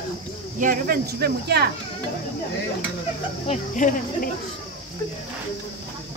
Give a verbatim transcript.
giờ cái bên chỉ về một cha